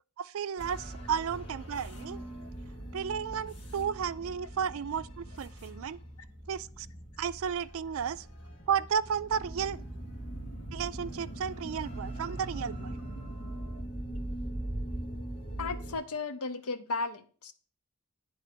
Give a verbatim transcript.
I feel less alone temporarily. Relying on too heavily for emotional fulfillment risks isolating us further from the real relationships and real world, from the real world. That's such a delicate balance.